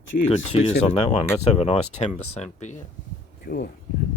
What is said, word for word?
Cheers. Good cheers on that one. Let's have a nice ten percent beer. Sure.